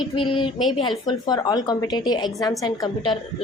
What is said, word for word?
it will may be helpful for all competitive exams and computer